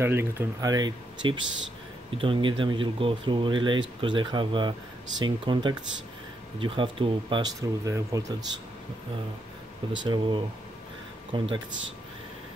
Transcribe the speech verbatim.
Darlington array chips. You don't need them, you'll go through relays because they have uh, sync contacts that you have to pass through the voltage uh, for the servo contacts.